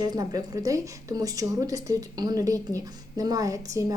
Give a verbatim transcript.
величезний набряк грудей, тому що груди стають монолітні, немає цієї